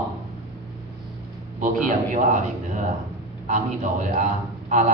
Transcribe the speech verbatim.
无去也叫阿明的啊，阿弥陀佛啊。